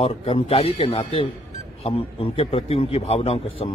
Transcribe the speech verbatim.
और कर्मचारी के नाते हम उनके प्रति उनकी भावनाओं का सम्मान